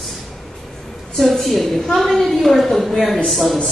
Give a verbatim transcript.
So a few of you. How many of you are at the awareness level?